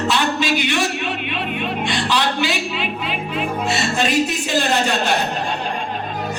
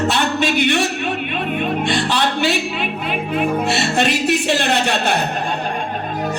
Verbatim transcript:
आत्मिक युद्ध आत्मिक रीति से लड़ा जाता है।